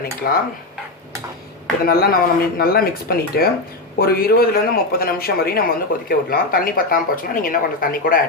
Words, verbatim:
பண்ணிக்கலாம். இதை நல்லா நம்ம நல்லா மிக்ஸ் பண்ணிவிட்டு ஒரு இருபதுலேருந்து முப்பது நிமிஷம் வரையும் நம்ம வந்து கொதிக்க விடலாம். தண்ணி பத்தாமல் போச்சுன்னா நீங்கள் என்ன பண்ணுற தண்ணி கூட